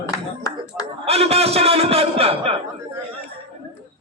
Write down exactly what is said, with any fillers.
Ano ba sa manupad ka?